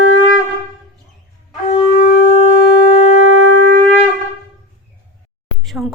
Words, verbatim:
শঙ্খ